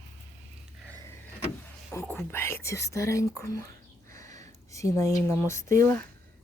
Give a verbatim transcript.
У кубельці в старенькому. Сіна її намостила.